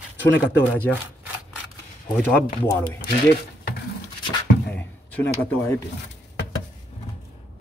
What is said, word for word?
剩的甲倒来遮，互伊做啊抹落，直接，嘿，剩的甲倒来迄边。